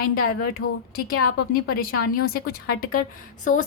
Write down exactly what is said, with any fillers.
mind divert हो, ठीक है, आप अपनी परेशानियों से कुछ हटकर सोच